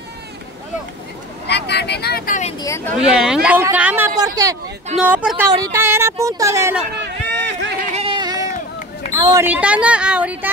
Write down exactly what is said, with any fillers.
La Carmen no está vendiendo. Bien, con cama porque... No, porque ahorita era punto de lo... Ahorita no, ahorita...